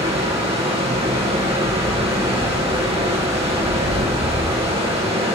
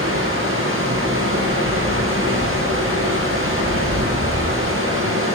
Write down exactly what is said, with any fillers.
(no speech)